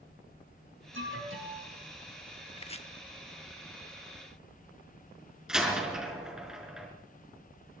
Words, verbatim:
(no speech)